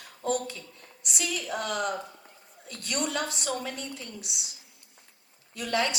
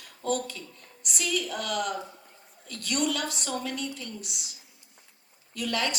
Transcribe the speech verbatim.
Okay. See, uh, you love so many things. You like